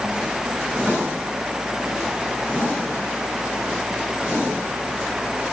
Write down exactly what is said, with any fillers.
(no speech)